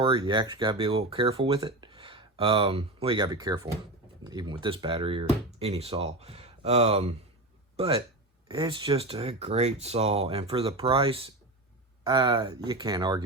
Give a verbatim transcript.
You actually got to be a little careful with it. Um, well, you got to be careful, even with this battery or any saw. Um, but it's just a great saw. And for the price, uh, you can't argue.